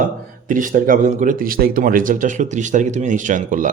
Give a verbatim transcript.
তিরিশ তারিখে আবেদন করে তিরিশ তারিখ তোমার রেজাল্ট আসলো, তিরিশ তারিখে তুমি নিশ্চয়ন করলা।